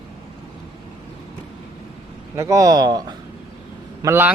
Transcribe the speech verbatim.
แล้วก็มันล้าง